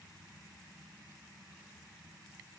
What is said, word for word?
(no speech)